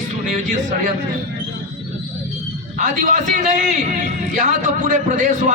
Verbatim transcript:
सुनियोजित षड्यंत्र। आदिवासी नहीं, यहाँ तो पूरे प्रदेश